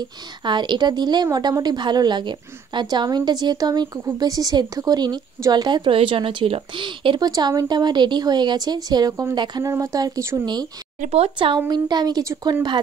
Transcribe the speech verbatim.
আর এটা দিলে মোটামুটি ভালো লাগে। আর চাউমিনটা যেহেতু আমি খুব বেশি সেদ্ধ করিনি, জলটার প্রয়োজনও ছিল। এরপর চাউমিনটা আমার রেডি হয়ে গেছে, সেরকম দেখানোর মতো আর কিছু নেই। এরপর চাউমিনটা আমি কিছুক্ষণ ভাত